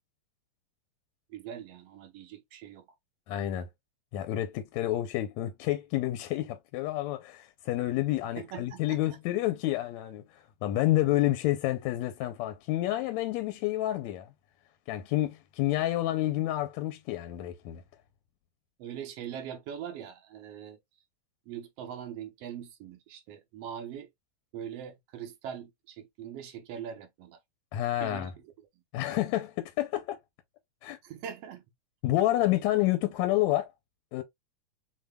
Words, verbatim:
Güzel yani, ona diyecek bir şey yok. Aynen. Ya ürettikleri o şey böyle kek gibi bir şey yapıyor ama sen öyle bir hani kaliteli gösteriyor ki yani hani lan ben de böyle bir şey sentezlesem falan. Kimyaya bence bir şey vardı ya. Yani kim kimyaya olan ilgimi artırmıştı yani Breaking Bad. Öyle şeyler yapıyorlar ya, e, YouTube'da falan denk gelmişsindir. İşte mavi böyle kristal şeklinde şekerler yapıyorlar. Bildiğin Ha. şeker. Bu arada bir tane YouTube kanalı var.